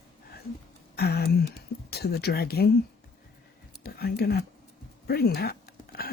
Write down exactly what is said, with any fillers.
um, to the dragging, but I'm going to bring that